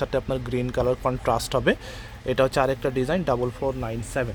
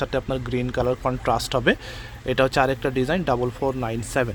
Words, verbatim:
সাথে আপনার green colour contrast হবে। এটা হচ্ছে আরেকটা design double four nine seven.